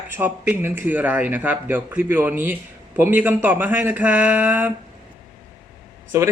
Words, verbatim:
ช้อปปิ้งนั้นคืออะไรนะครับเดี๋ยวคลิปวิดีโอนี้ผมมีคำตอบมาให้นะครับ